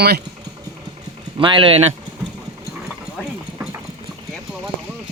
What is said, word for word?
ไหมไม่เลยนะ